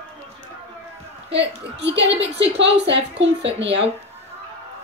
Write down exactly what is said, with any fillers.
You're getting a bit too close there for comfort, Neo.